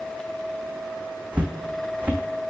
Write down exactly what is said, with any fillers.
(no speech)